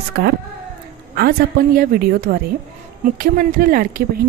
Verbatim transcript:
नमस्कार, आज आपण या व्हिडिओद्वारे मुख्यमंत्री लाडकी बहीण